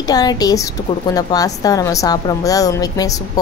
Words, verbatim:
Taste கொடுக்கும் இந்த pasta நம்ம சாப்பிடும்போது. அது உண்மைக்குமே சூப்பர்